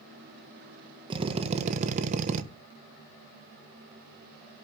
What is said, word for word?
(no speech)